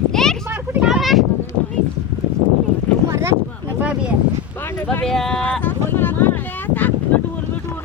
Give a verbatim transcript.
Next. Bye bye.